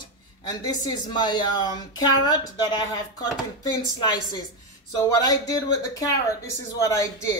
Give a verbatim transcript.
And this is my um, carrot that I have cut in thin slices. So what I did with the carrot, this is what I did.